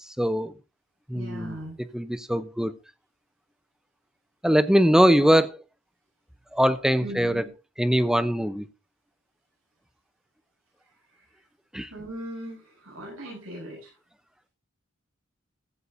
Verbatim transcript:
So mm, Yeah. it will be so good. Uh, let me know your all-time Mm. favorite any one movie. Um, all time favorite.